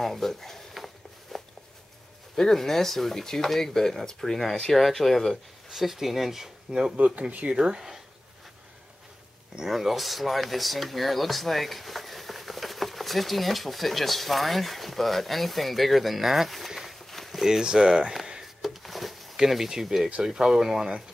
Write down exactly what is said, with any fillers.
small, but bigger than this it would be too big, but that's pretty nice. Here I actually have a fifteen inch notebook computer, and I'll slide this in here. It looks like fifteen inch will fit just fine, but anything bigger than that is uh, gonna be too big, so you probably wouldn't want to